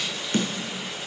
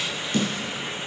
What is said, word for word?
(no speech)